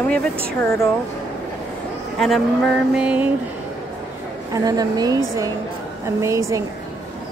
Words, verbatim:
We have a turtle and a mermaid and an amazing, amazing